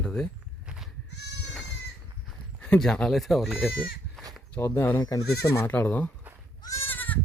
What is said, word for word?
ఉంటుంది. జనాలు అయితే ఎవరు లేదు. చూద్దాం, ఎవరైనా కనిపిస్తే మాట్లాడదాం.